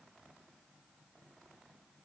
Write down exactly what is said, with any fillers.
(no speech)